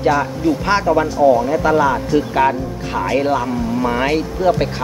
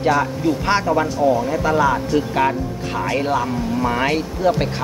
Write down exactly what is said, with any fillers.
จะอยู่ภาคตะวันออกในตลาดคือการขายลำไม้เพื่อไป